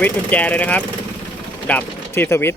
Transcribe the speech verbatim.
วิตช์กุญแจเลยนะครับดับที่สวิตช์